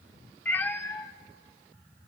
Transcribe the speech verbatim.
(no speech)